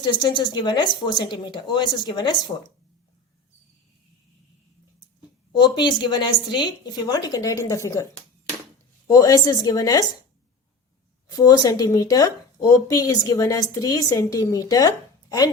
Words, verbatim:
distance is given as four centimeter. O S is given as four. O P is given as three. If you want, you can write in the figure. O S is given as four centimeter. O P is given as three centimeter.